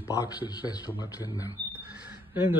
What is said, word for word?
boxes as to what's in them. And